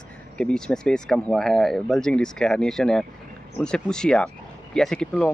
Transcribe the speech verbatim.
के बीच में स्पेस कम हुआ है, बल्जिंग डिस्क है, हर्निएशन है, उनसे पूछिए आप कि ऐसे कितने लोगों